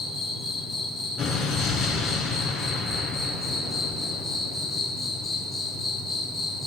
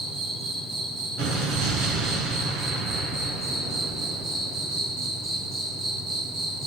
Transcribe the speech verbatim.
(no speech)